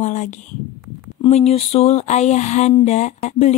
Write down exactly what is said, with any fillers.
lagi. Menyusul ayahanda beli